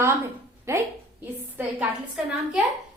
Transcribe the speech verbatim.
नाम है, राइट। इस कैटलिस्ट का नाम क्या है?